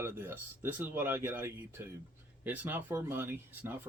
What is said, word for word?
out of this. This is what I get out of YouTube. It's not for money. It's not for